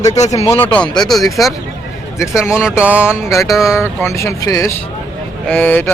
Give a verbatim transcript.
দেখতে পাচ্ছি মনোটন, তাই তো জিক্সার? জিক্সার মনোটন, গাড়িটা কন্ডিশন ফ্রেশ। এটা